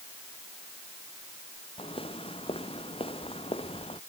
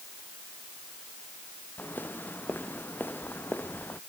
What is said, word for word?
(no speech)